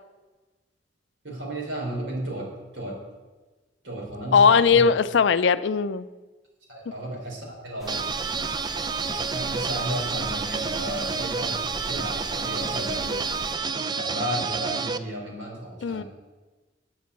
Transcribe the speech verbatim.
คือเขาไม่ได้สร้างมันก็เป็นโจทย์โจทย์โจทย์ของนักศึกษาอ๋ออันนี้ที่สมัยเรียนอืมใช่เขาก็แบบแอสไซน์ให้เราแอสไซน์ให้เราทำอย่างเงี้ยแต่ว่าเขาเรียกว่าเป็นหลักเรียนก็คือแบบบ้านแล้วก็เรียนเรียงเป็นบ้านสองชั้นอืม